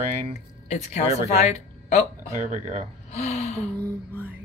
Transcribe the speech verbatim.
Brain. It's calcified. Oh. There we go. Oh my.